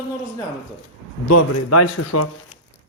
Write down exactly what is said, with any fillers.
розглянуто. Добре, далі що?